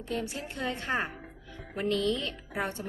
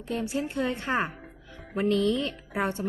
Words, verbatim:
เกมเช่นเคยค่ะวันนี้เราจะ